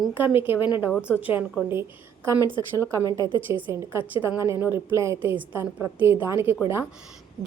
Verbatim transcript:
ఇంకా మీకు ఏవైనా డౌట్స్ వచ్చాయనుకోండి కామెంట్ సెక్షన్లో కామెంట్ అయితే చేసేయండి. ఖచ్చితంగా నేను రిప్లై అయితే ఇస్తాను ప్రతి దానికి కూడా.